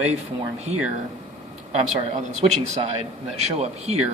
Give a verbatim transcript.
waveform here, I'm sorry, on the switching side that show up here